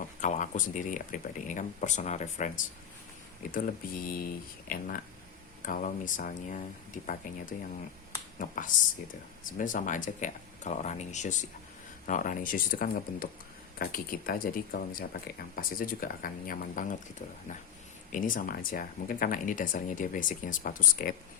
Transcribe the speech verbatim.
kalau aku sendiri ya pribadi, ini kan personal reference, itu lebih enak kalau misalnya dipakainya tuh yang ngepas gitu. Sebenarnya sama aja kayak kalau running shoes ya. Kalau running shoes itu kan ngebentuk kaki kita, jadi kalau misalnya pakai yang pas itu juga akan nyaman banget gitu loh. Nah ini sama aja, mungkin karena ini dasarnya dia basicnya sepatu skate,